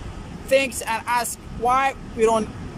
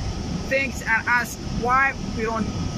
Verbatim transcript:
things and ask why we don't